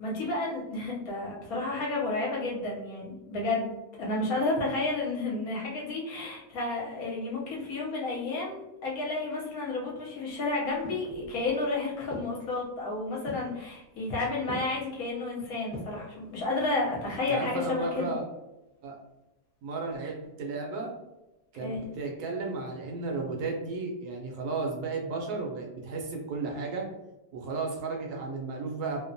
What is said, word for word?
ما انتي بقى ده بصراحة حاجة مرعبة جدا يعني بجد. انا مش قادرة اتخيل ان ان الحاجة دي ت- يعني ممكن في يوم من الايام اجي الاقي مثلا روبوت ماشي في الشارع جنبي كأنه رايح يركب مواصلات، او مثلا يتعامل معايا عادي كأنه انسان. بصراحة مش مش قادرة انت اتخيل عارف، حاجة انا شبه كده. مره مره لعبت لعبه كانت اوكي. بتتكلم عن ان الروبوتات دي يعني خلاص بقت بشر وبقت بتحس بكل حاجه، وخلاص خرجت عن المألوف بقى